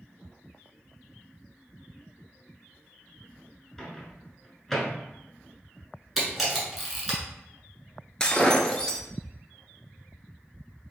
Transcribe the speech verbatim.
(no speech)